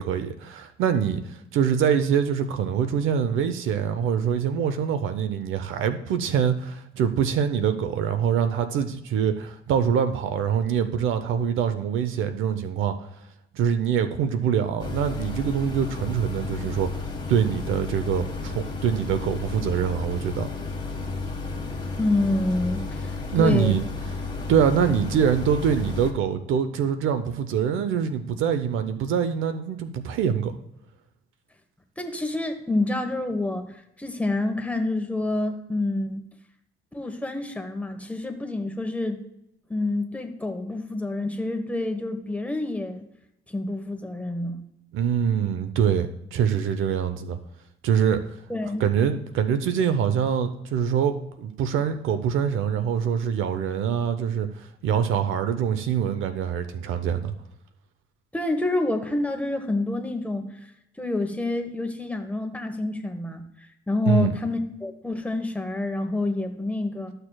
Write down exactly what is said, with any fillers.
可以。那你就是在一些就是可能会出现危险或者说一些陌生的环境里，你还不牵就是不牵你的狗，然后让它自己去到处乱跑，然后你也不知道它会遇到什么危险，这种情况就是你也控制不了，那你这个东西就纯纯的就是说对你的这个宠对你的狗不负责任了，我觉得。嗯，那你对啊，那你既然都对你的狗都就是这样不负责任，那就是你不在意嘛，你不在意那你就不配养狗。但其实你知道，就是我之前看，就是说，嗯，不拴绳儿嘛，其实不仅说是，嗯，对狗不负责任，其实对就是别人也挺不负责任的。嗯，对，确实是这个样子的，就是对，感觉感觉最近好像就是说不拴狗不拴绳，然后说是咬人啊，就是咬小孩儿的这种新闻，感觉还是挺常见的。对，就是我看到就是很多那种，就有些尤其养这种大型犬嘛，然后他嗯。们也不拴绳儿，然后也不那个。